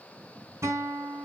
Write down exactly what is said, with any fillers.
(no speech)